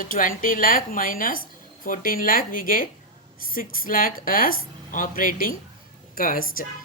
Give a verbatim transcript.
twenty lakh minus fourteen lakh, we get six lakh as operating cost.